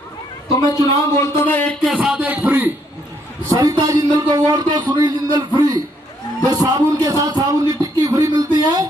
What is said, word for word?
तो मैं चुनाव बोलता था एक के साथ एक फ्री। सरिता जिंदल को वोट दो, सुनील जिंदल फ्री। जो साबुन के साथ साबुन की टिक्की फ्री मिलती है